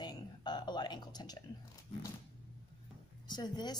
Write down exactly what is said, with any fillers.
uh, a lot of ankle tension. So this